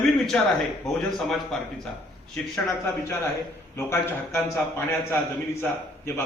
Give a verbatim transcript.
नवीन विचार आहे बहुजन समाज पार्टीचा, शिक्षणाचा विचार आहे, लोकांच्या हक्कांचा, पाण्याचा, जमिनीचा, जे